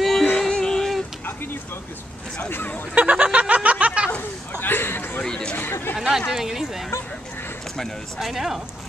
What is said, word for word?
How can you focus? What are you doing? I'm not doing anything. That's my nose. I know.